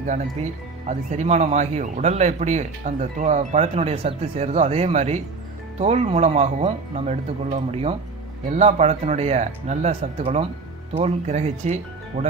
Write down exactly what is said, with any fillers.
அனுப்பி அது செரிமானமாகி உடலில் எப்படி அந்த தோ பழத்தினுடைய சத்து சேருதோ அதே மாதிரி தோல் மூலமாகவும் நம்ம எடுத்துக்கொள்ள முடியும். எல்லா பழத்தினுடைய நல்ல சத்துக்களும் தோல் கிரகிச்சு உடல்